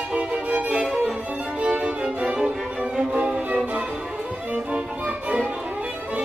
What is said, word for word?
(no speech)